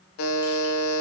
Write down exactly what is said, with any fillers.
(no speech)